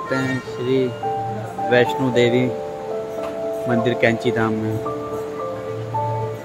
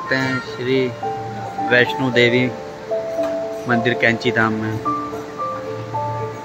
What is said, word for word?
हैं श्री वैष्णो देवी मंदिर कैंची धाम में।